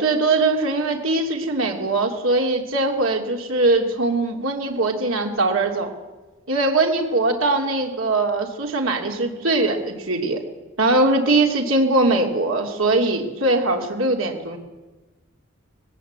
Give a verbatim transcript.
最多就是因为第一次去美国，所以这回就是从温尼伯尽量早点走，因为温尼伯到那个苏舍马利是最远的距离，然后又是第一次经过美国，所以最好是六点钟。